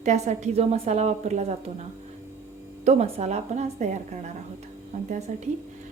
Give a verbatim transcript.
त्यासाठी जो मसाला वापरला जातो ना तो मसाला आपण आज तयार करणार आहोत. आणि त्यासाठी